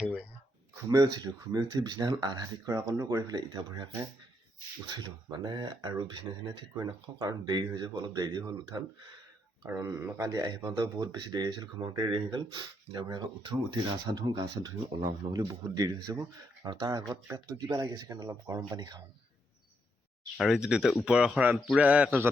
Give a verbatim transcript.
हुए हैं। ঘুমে উঠিলোঁ ঘুমে উঠি বিছনাখন আধা ঠিক কৰা অকণো কৰি পেলাই ইটা বঢ়িয়াকৈ উঠিলোঁ মানে আৰু বিছনা চিনা ঠিক কৰি নাখাওঁ কাৰণ দেৰি হৈ যাব অলপ দেৰি হ'ল উঠান কাৰণ কালি আহি পাওঁতেও বহুত বেছি দেৰি হৈছিল ঘুমাওঁতে দেৰি হৈ গ'ল ইটা বঢ়িয়াকৈ উঠোঁ উঠি গা চা ধুওঁ গা চা ধুই ওলাওঁ নহ'লে বহুত দেৰি হৈ যাব আৰু তাৰ আগত পেটটো কিবা লাগি আছে কাৰণে অলপ গৰম পানী খাওঁ আৰু এইটো ওপৰৰ খৰাত পূৰা